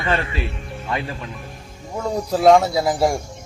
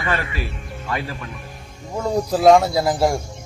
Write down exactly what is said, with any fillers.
ஆதாரத்தை ஆய்வு பண்ண இவ்வளவு திரளான ஜனங்கள்